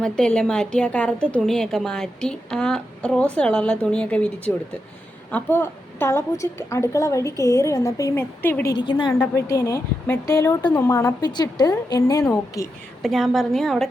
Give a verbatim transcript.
മറ്റെല്ലാം മാറ്റി ആ കറുത്ത തുണിയൊക്കെ മാറ്റി ആ റോസ് കളറുള്ള തുണിയൊക്കെ വിരിച്ചു കൊടുത്ത്. അപ്പോൾ തള്ളപ്പൂച്ച അടുക്കള വഴി കയറി വന്നപ്പോൾ ഈ മെത്ത ഇവിടെ ഇരിക്കുന്ന കണ്ടപ്പോഴത്തേനെ മെത്തയിലോട്ട് മണപ്പിച്ചിട്ട് എന്നെ നോക്കി. അപ്പം ഞാൻ പറഞ്ഞു അവിടെ